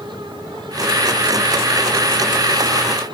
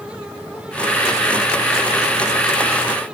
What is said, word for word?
(no speech)